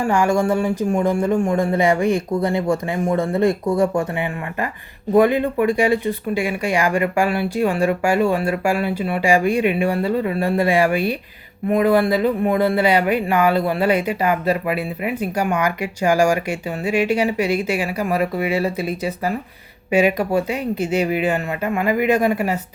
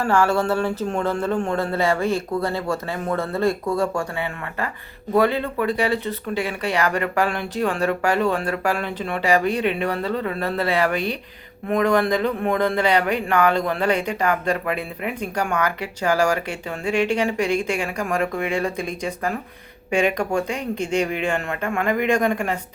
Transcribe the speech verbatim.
నాలుగు వందల నుంచి మూడు వందలు మూడు వందల యాభై ఎక్కువగానే పోతున్నాయి, మూడు వందలు ఎక్కువగా పోతున్నాయి అన్నమాట. గోళీలు పొడికాయలు చూసుకుంటే కనుక యాభై రూపాయల నుంచి వంద రూపాయలు, వంద రూపాయల నుంచి నూట యాభై, రెండు వందలు, రెండు వందల యాభై, మూడు వందలు, మూడు వందల యాభై, నాలుగు వందలు అయితే టాప్ ధర పడింది ఫ్రెండ్స్. ఇంకా మార్కెట్ చాలా వరకు అయితే ఉంది. రేటు కానీ పెరిగితే కనుక మరొక వీడియోలో తెలియజేస్తాను, పెరగకపోతే ఇంక ఇదే వీడియో అనమాట. మన వీడియో కనుక నచ్చితే